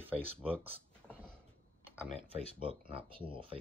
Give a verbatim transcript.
Facebooks. I meant Facebook, not plural,